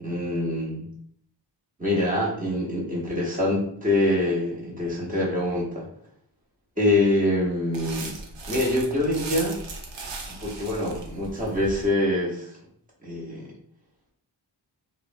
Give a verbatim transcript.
Mm, mira, in- in- interesante, interesante la pregunta. Em, mira, yo, yo diría, porque bueno, muchas veces eh,